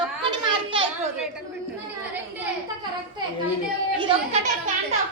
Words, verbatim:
ఒక్కటి మారితే అయిపోదు. ఇది ఒక్కటే